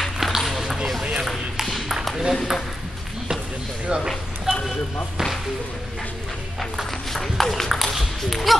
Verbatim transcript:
哟。